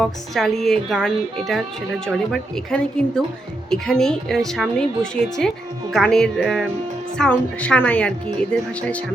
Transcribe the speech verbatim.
Box চালিয়ে গান এটা সেটা চলে, বাট এখানে কিন্তু এখানেই সামনেই বসিয়েছে গানের সাউন্ড, সানাই আর কি, এদের ভাষায় সানাই।